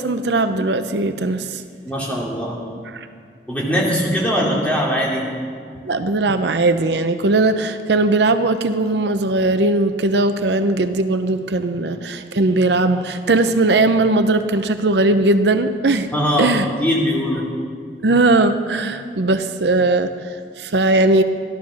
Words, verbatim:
بتلعب دلوقتي تنس. ما شاء الله. وبتنافس وكده ولا بتلعب عادي؟ لا بنلعب عادي يعني، كلنا كانوا بيلعبوا اكيد وهم صغيرين وكده، وكمان جدي برضو كان كان بيلعب تنس من ايام ما المضرب كان شكله غريب جدا. اه كتير بيقولوا. اه بس آه فيعني